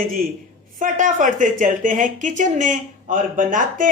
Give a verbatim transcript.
जी फटाफट से चलते हैं किचन में और बनाते